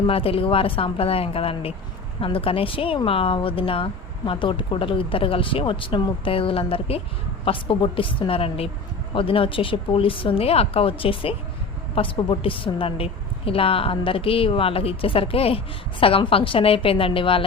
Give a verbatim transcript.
మన తెలుగువారి సాంప్రదాయం కదండి. అందుకనేసి మా వదిన మా తోటి కూడలు ఇద్దరు కలిసి వచ్చిన ముత్తైదువులందరికీ పసుపు బొట్టిస్తున్నారండి. వదిన వచ్చేసి పూలు ఇస్తుంది, అక్క వచ్చేసి పసుపు బొట్టిస్తుందండి. ఇలా అందరికీ వాళ్ళకి ఇచ్చేసరికి సగం ఫంక్షన్ అయిపోయిందండి వాళ్ళకి.